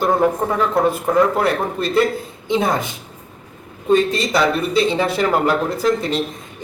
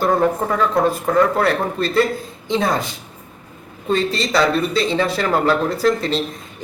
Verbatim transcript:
সতেরো লক্ষ টাকা খরচ করার পর এখন কুয়েতে ইনহাস কুয়েতেই তার বিরুদ্ধে ইনহাসের মামলা করেছেন তিনি।